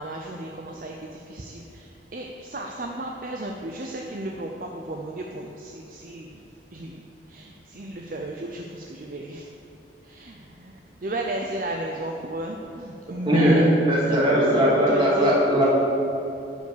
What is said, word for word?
dans la journée, comment ça a été difficile. Et ça, ça m'apaise un peu. Je sais qu'il ne peut pas pouvoir me répondre. Si, si, s'il le fait un jour, je pense que je vais, je vais laisser la maison pour un. Mais la, la, la, la, la,